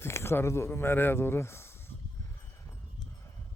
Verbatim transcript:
Yukarı doğru, meraya doğru.